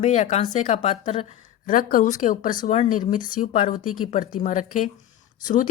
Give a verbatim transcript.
या कांसे का पात्र रखकर उसके ऊपर स्वर्ण निर्मित शिव पार्वती की प्रतिमा रखें। श्रुति